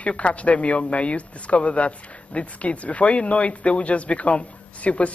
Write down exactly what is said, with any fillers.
If you catch them young now, you discover that these kids, before you know it, they will just become super